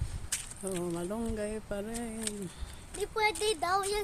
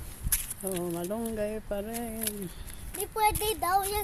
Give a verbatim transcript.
So, malunggay pa rin. Di pwede daw yan.